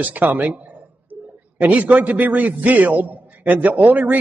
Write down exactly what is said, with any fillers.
is coming, and He's going to be revealed, and the only reason